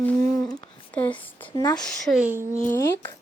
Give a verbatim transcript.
To jest naszyjnik.